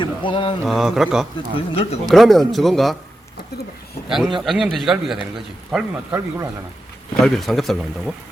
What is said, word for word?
아 그럴까? 그러면 저건가? 양념, 양념 돼지갈비가 되는 거지. 갈비 맛 갈비 이걸로 하잖아. 갈비를 삼겹살로 한다고?